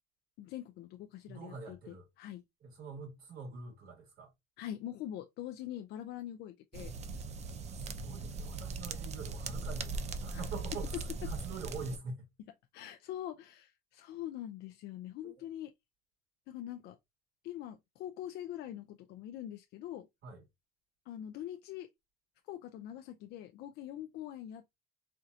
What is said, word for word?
全国のどこかしらでどこかでやっていて、やってる。はい。えそのむっつのグループがですか？はい。もうほぼ同時にバラバラに動いてて、すごいですね。私の営業よりもはるかに、あの、活動量多いですね。いや、そう、そうなんですよね。本当に、だからなんか、今、高校生ぐらいの子とかもいるんですけど、はい。あの、土日、福岡と長崎で合計よん公演やっ